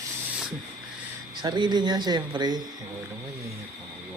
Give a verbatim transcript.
Sarili niya, syempre. Ikaw naman eh.